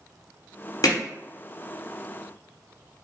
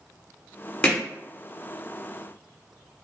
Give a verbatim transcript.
(no speech)